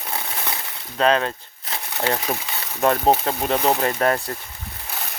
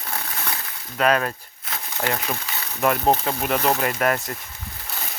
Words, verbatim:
дев'ять, а якщо, дай Бог, це буде добре, десять.